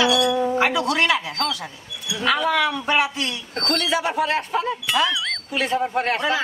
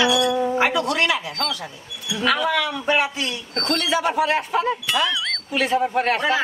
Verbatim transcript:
আইটো ঘুরি না কে সমস্যা নেই আমার বেড়াতি খুলি যাবার পরে আসবা না হ্যাঁ পুলিশ আবার পরে আসবা